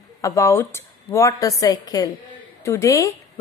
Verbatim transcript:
about water cycle. Today